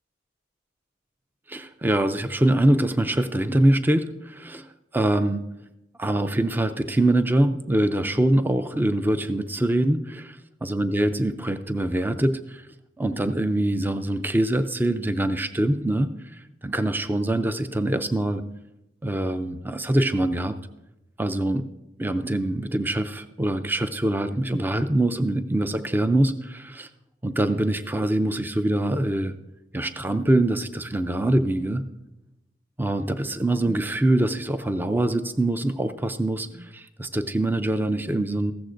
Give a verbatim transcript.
Ja, also ich habe schon den Eindruck, dass mein Chef da hinter mir steht. Ähm, aber auf jeden Fall hat der Teammanager, äh, da schon auch, äh, 'n Wörtchen mitzureden. Also, wenn der jetzt irgendwie Projekte bewertet und dann irgendwie so so 'n Käse erzählt, der gar nicht stimmt, ne, dann kann das schon sein, dass ich dann erst mal ähm, das hatte ich schon mal gehabt, also, ja, mit dem mit dem Chef oder Geschäftsführer halt mich unterhalten muss und ihm das erklären muss. Und dann bin ich quasi muss ich so wieder, äh, ja, strampeln, dass ich das wieder gerade biege. Und da ist immer so 'n Gefühl, dass ich so auf der Lauer sitzen muss und aufpassen muss, dass der Teammanager da nicht irgendwie so 'n